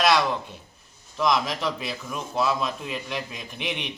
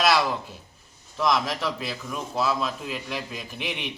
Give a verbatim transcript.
આવો કે તો અમે તો ભેખનું કામ હતું એટલે ભેખની રીતે